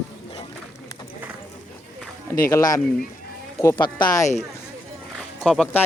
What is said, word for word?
อันนี้ก็ร้านครัวปักใต้ครัวปักใต้